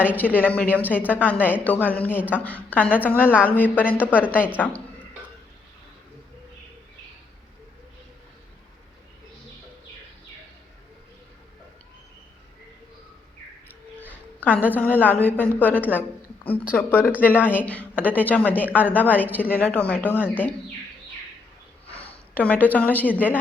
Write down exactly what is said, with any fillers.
बारीक चिरलेला मीडियम साईजचा कांदा आहे तो घालून घ्यायचा। कांदा चांगला लाल होईपर्यंत परतायचा। कांदा चांगला लाल होईपर्यंत परतला परतलेला आहे। आता त्याच्यामध्ये अर्धा बारीक चिरलेला टोमॅटो घालते। टोमॅटो चांगला शिजलेला